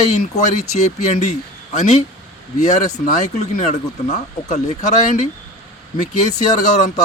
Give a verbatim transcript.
Enquiry చేపియండి అని BRS నాయకులకి నేను అడుగుతున్నా. ఒక లేఖ రాయండి. మీ కేసీఆర్ గారు అంత